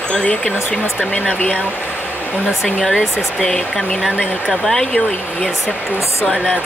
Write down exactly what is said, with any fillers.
Otro día que nos fuimos también había unos señores este, caminando en el caballo y él se puso a la